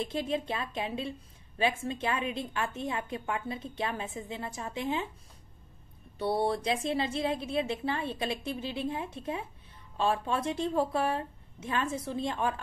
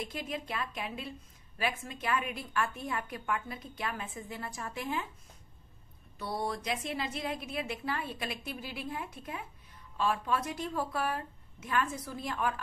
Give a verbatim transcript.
देखिए डियर, क्या candle wax में क्या रीडिंग आती है, आपके पार्टनर की क्या मैसेज देना चाहते हैं। तो जैसी एनर्जी रहेगी डियर, देखना ये कलेक्टिव रीडिंग है, ठीक है। और पॉजिटिव होकर ध्यान से सुनिए और